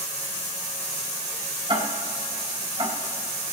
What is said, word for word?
(no speech)